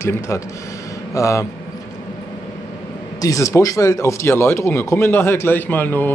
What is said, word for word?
geklemmt hat. Äh, dieses Boschfeld, auf die Erläuterungen kommen nachher gleich mal noch.